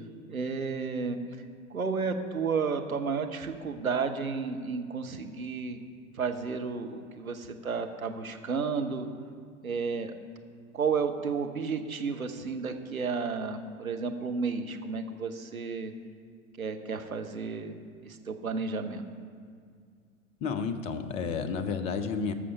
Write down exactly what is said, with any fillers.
Eh, qual é a tua tua maior dificuldade em em conseguir fazer o que você tá tá buscando? Eh, qual é o teu objetivo, assim, daqui a, por exemplo, um mês? Como é que você quer quer fazer esse teu planejamento? Não, então, eh, na verdade a minha